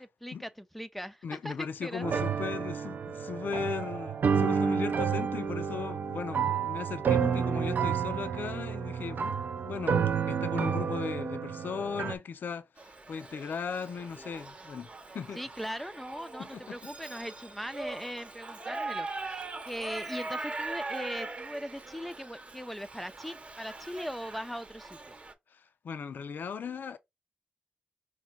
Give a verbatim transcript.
Te explica, te explica. Me, me pareció como súper, súper, súper familiar tu acento y por eso, bueno, me acerqué porque como yo estoy solo acá, y dije, bueno, está con un grupo de, de personas, quizás puede integrarme, no sé, bueno. Sí, claro, no, no, no te preocupes, no has hecho mal en preguntármelo. Eh, y entonces tú, eh, tú eres de Chile, ¿qué, qué vuelves para Chile, para Chile o vas a otro sitio? Bueno, en realidad ahora